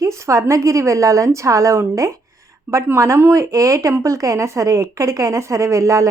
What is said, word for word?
స్వర్ణగిరి వెళ్ళాలని చాలా ఉండే. బట్ మనము ఏ టెంపుల్కైనా సరే ఎక్కడికైనా సరే వెళ్ళాలని